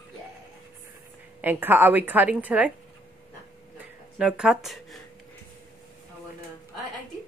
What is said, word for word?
Yes. And cu are we cutting today? No, no cut. No cut? No. I wanna. I I did